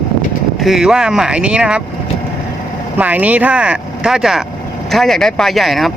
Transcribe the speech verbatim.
ถือว่าหมายนี้นะครับหมายนี้ถ้าถ้าจะถ้าอยากได้ปลาใหญ่นะครับ